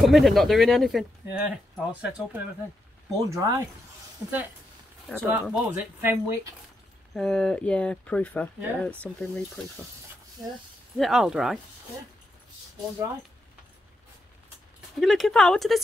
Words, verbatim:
Come in and not doing anything. Yeah, all set up and everything. Bone dry, isn't it? I so that, what was it? Fenwick? Uh, yeah, proofer. Yeah. Uh, something reproofer. Yeah. Is it all dry? Yeah. Bone dry. Are you looking forward to this